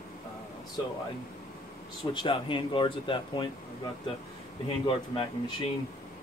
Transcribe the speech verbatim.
Uh, so I switched out hand guards at that point. I got the, the hand guard from Acme Machine.